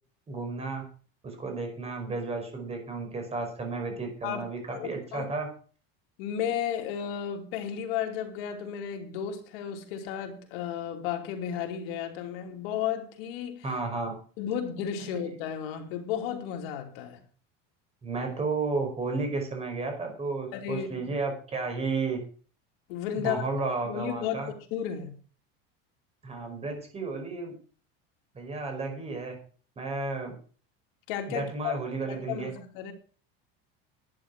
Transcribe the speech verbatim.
घूमना, उसको देखना, ब्रजवासुक देखना, उनके साथ समय व्यतीत करना आप भी काफ़ी अच्छा था। मैं अ, पहली बार जब गया तो मेरा एक दोस्त है उसके साथ अ, बाके बिहारी गया था मैं। बहुत ही हाँ, हाँ। अद्भुत दृश्य होता है वहां पे, बहुत मजा आता है। मैं तो होली के समय गया था, तो अरे सोच लीजिए आप क्या ही वृंदावन माहौल रहा की होगा होली वहाँ बहुत का। मशहूर है। हाँ, ब्रज की होली भैया अलग ही है। मैं क्या क्या जब किया मैं होली आपने, वाले क्या दिन क्या गया, मजा करे।